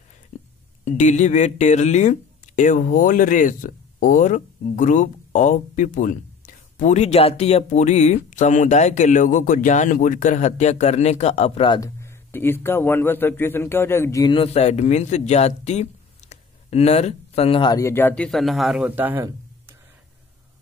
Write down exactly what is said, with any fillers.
Deliberately ए whole raise और group of people, पूरी जाति या पूरी समुदाय के लोगों को जानबूझकर हत्या करने का अपराध। तो इसका वन वर्ड सिचुएशन क्या हो जाएगा, जीनोसाइड मीन्स जाति नर संहार या जाति संहार होता है।